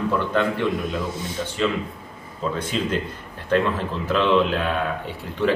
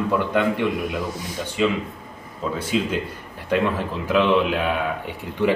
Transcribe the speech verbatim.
importante o la documentación, por decirte, hasta hemos encontrado la escritura